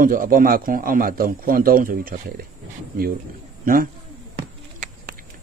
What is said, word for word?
ဆိုအပေါ်မှာခွန်အောက်မှာသုံးခွန်သုံးဆိုပြီးထွက်ခဲ့တယ်မျိုးနော်